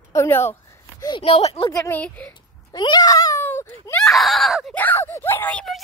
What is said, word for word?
Oh no. No, look at me. No! No! No!